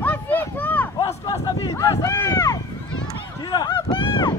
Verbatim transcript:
Ó, as costas, Vi, desce, Vi. Tira.